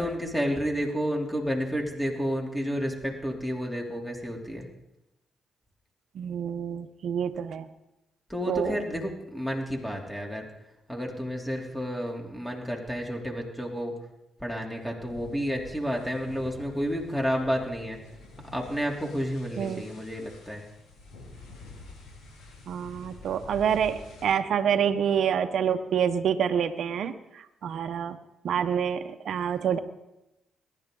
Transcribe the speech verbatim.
उनकी सैलरी देखो, उनको बेनिफिट्स देखो, उनकी जो रिस्पेक्ट होती है वो देखो कैसी होती है। हम्म, ये तो है। तो वो तो तो खैर देखो, मन की बात है। अगर अगर तुम्हें सिर्फ अ, मन करता है छोटे बच्चों को पढ़ाने का तो वो भी अच्छी बात है, मतलब उसमें कोई भी खराब बात नहीं है। अपने आप को खुशी मिलनी हम्म, चाहिए, मुझे ये लगता है। हाँ, तो अगर ऐसा करे कि अ, चलो पीएचडी कर लेते हैं और अ, बाद में अ, छोटे